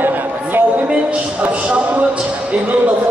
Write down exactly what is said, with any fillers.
For women of Charlotte, it will